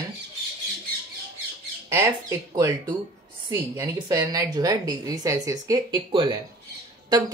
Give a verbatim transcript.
F equal to सी, यानी कि Fahrenheit जो है डिग्री सेल्सियस के इक्वल है। तब